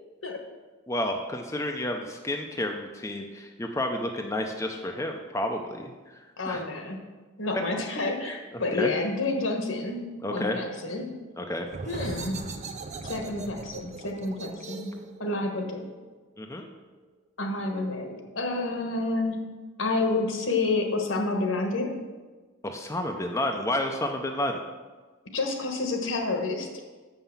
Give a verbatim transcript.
Well, considering you have a skincare routine, you're probably looking nice just for him, probably. Oh, no. Not my type. But Okay. yeah, Dwayne Johnson, one Okay. person. Okay. Hmm. Second person, second person. What do I would do? Mhm. Am I with it? Uh, I would say Osama bin Laden. Osama bin Laden. Why Osama bin Laden? Just 'cause he's a terrorist.